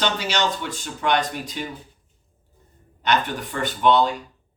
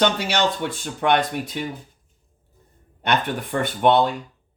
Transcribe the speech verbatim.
Something else which surprised me too, after the first volley,